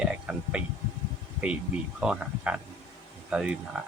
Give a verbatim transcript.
แยกกันปีปีบีบเข้าหากันกรุณา